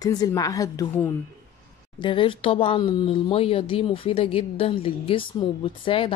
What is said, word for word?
تنزل معاها الدهون. ده غير طبعا ان المية دي مفيدة جدا للجسم وبتساعد